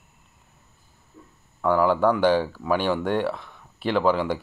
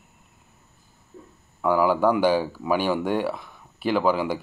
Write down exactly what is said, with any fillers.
அதனால தான் இந்த மணி வந்து கீழே பாருங்கள், இந்த